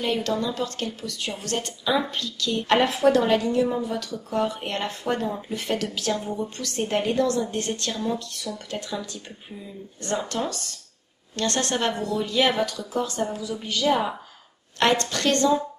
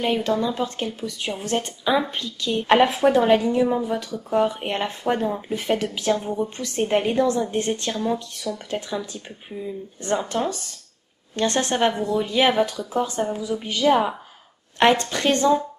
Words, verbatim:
ou dans n'importe quelle posture, vous êtes impliqué à la fois dans l'alignement de votre corps et à la fois dans le fait de bien vous repousser, d'aller dans un, des étirements qui sont peut-être un petit peu plus intenses, bien ça, ça va vous relier à votre corps, ça va vous obliger à, à être présent